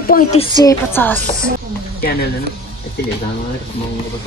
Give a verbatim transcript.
Point is pataas. Kaya na lang, at tiligang mo